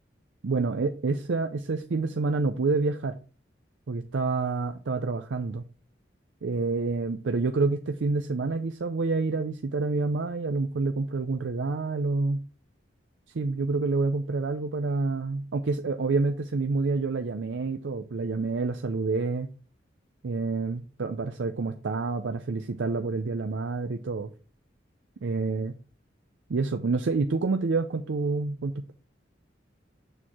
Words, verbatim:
Bueno, e- esa- ese fin de semana no pude viajar porque estaba, estaba trabajando. Eh, pero yo creo que este fin de semana quizás voy a ir a visitar a mi mamá y a lo mejor le compro algún regalo. Sí, yo creo que le voy a comprar algo para... Aunque es- eh, obviamente ese mismo día yo la llamé y todo. La llamé, la saludé, eh, pa- para saber cómo estaba, para felicitarla por el Día de la Madre y todo. Eh, y eso, pues no sé, ¿y tú cómo te llevas con tu, con tu...